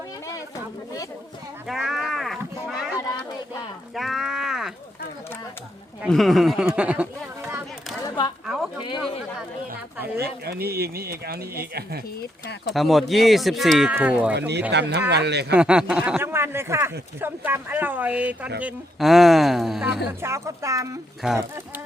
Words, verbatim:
แม่สมนิดจ้ามาจ้าเอาโอเคเอานี่อีกนี่อีกเอานี่อีกทั้งหมดยี่สิบสี่ขวดวันนี้ตำทั้งวันเลยครับตำทั้งวันเลยค่ะส้มตำอร่อยตอนเย็นตำตอนเช้าก็ตำครับ